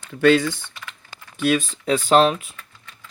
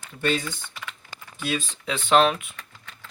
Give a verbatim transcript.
the basis gives a sound